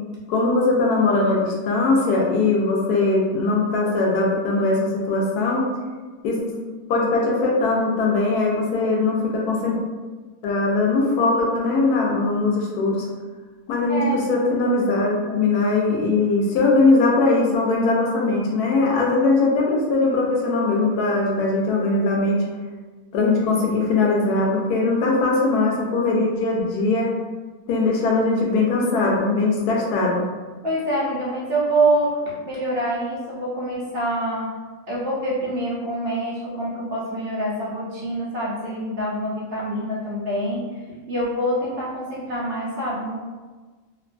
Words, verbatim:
Como você está namorando à distância e você não está se adaptando a essa situação, isso pode estar te afetando também, aí você não fica concentrada, não foca, né, na no nos estudos. Mas a gente É. precisa finalizar, terminar e e se organizar para isso, organizar nossa mente, né. Às vezes a gente até precisa de um profissional mesmo para ajudar a gente a organizar a mente, para a gente conseguir finalizar, porque não tá fácil não, essa correria dia a dia tem deixado a gente bem cansada, bem desgastada. Pois é, amiga, mas eu vou melhorar isso, eu vou começar eu vou ver primeiro com o médico como que eu posso melhorar essa rotina, sabe, se ele me dá alguma vitamina também, e eu vou tentar concentrar mais, sabe.